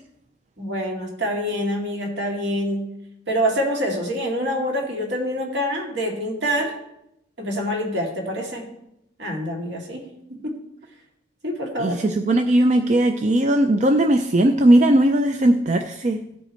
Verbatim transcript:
Bueno, está bien, amiga, está bien. Pero hacemos eso, ¿sí? En una hora que yo termino acá de pintar, empezamos a limpiar, ¿te parece? Anda, amiga, sí. Sí, por Y se favor. supone que yo me quede aquí. ¿Dón- ¿Dónde me siento? Mira, no hay dónde sentarse.